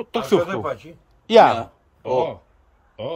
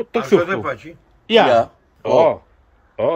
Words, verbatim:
Toch zo goed? Ja. Oh. Oh.